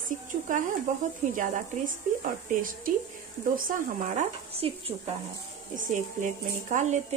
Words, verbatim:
सीख चुका है। बहुत ही ज्यादा क्रिस्पी और टेस्टी डोसा हमारा सीख चुका है। इसे एक प्लेट में निकाल लेते हैं।